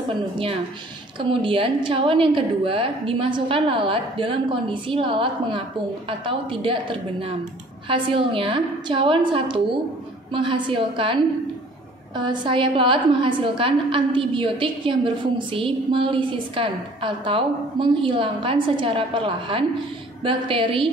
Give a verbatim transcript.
sepenuhnya. Kemudian cawan yang kedua, dimasukkan lalat dalam kondisi lalat mengapung atau tidak terbenam. Hasilnya, cawan satu menghasilkan uh, sayap lalat menghasilkan antibiotik yang berfungsi melisiskan atau menghilangkan secara perlahan bakteri